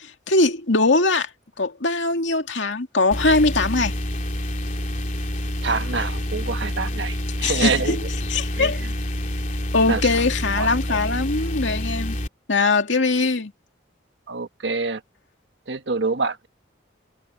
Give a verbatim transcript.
Thế thì đố bạn có bao nhiêu tháng có hai mươi tám ngày? Tháng nào cũng có hai mươi tám ngày. Ok, khá lắm, khá lắm người anh em. Nào, tiếp đi. Ok, thế tôi đố bạn.